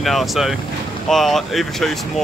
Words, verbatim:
now, so I'll even show you some more